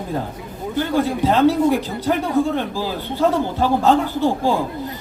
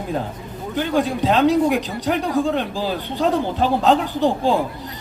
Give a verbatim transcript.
그리고 지금 대한민국의 경찰도 그거를 뭐 수사도 못하고 막을 수도 없고